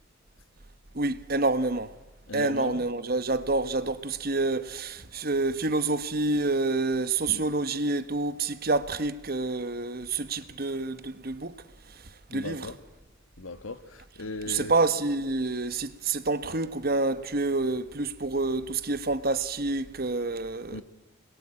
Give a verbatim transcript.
Oui, énormément. Énormément. Énormément. J'a- J'adore, j'adore tout ce qui est euh, philosophie, euh, sociologie et tout, psychiatrique, euh, ce type de, de, de book, de livre. D'accord, d'accord. Je sais Et pas si, si c'est ton truc ou bien tu es euh, plus pour euh, tout ce qui est fantastique. euh,